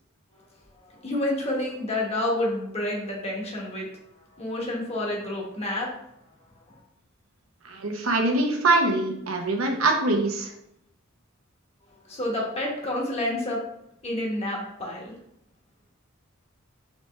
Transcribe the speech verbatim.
Eventually, the dog would break the tension with motion for a group nap. And finally, finally, everyone agrees. So the pet council ends up in a nap pile.